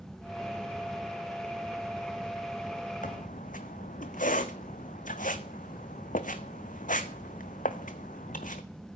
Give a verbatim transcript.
(no speech)